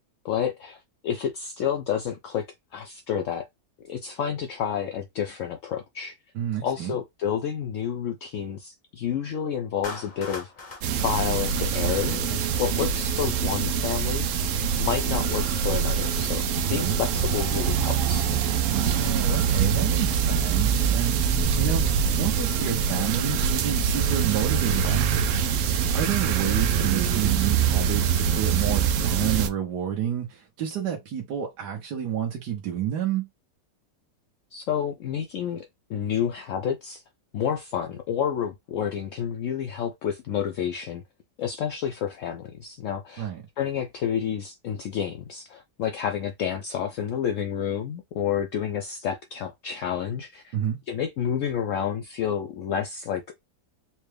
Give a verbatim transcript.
But if it still doesn't click after that, it's fine to try a different approach. Mm, I see. Also, building new routines usually involves a bit of trial and error. What works for one family might not work for another, so being flexible really helps. Oh, okay, that makes sense. And, you know, what if your family isn't super motivated on first? Are there ways to make these new habits a bit more fun or rewarding just so that people actually want to keep doing them? So, making new habits more fun or rewarding can really help with motivation, especially for families. Now, Right. turning activities into games, like having a dance off in the living room or doing a step count challenge, Hmm. can make moving around feel less like